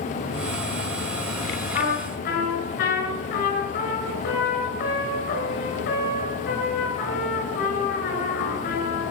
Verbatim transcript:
(no speech)